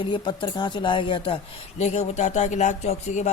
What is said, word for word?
लिए पत्थर कहाँ से लाया गया था। लेखक बताता है कि लाख चौकसी के बाद